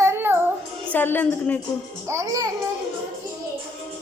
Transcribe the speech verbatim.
సర్లే ఎందుకు నీకు